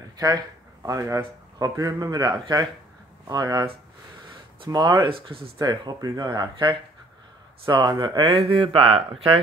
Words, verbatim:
Okay? Alright guys, hope you remember that, okay? Alright guys, tomorrow is Christmas Day, hope you know that, okay? So I know anything about it, okay?